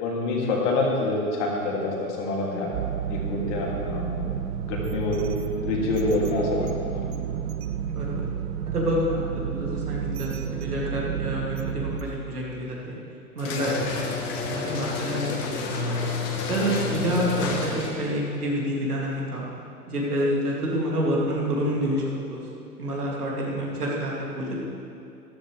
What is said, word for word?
पण मी स्वतःलाच छान करत असतो असं मला त्या एकूण त्या घटनेवरून रिच्युअलवरून असं वाटतं. बरोबर. आता बघ जसं सांगितलं तुझ्या घरात गणपती बाप्पाची पूजा केली जाते म्हणतात तर तुझ्या काही ते विधी विधान आहे का जे त्याचं तू मला वर्णन करून देऊ शकतोस मला असं वाटेल मी अक्षरशः बोलू.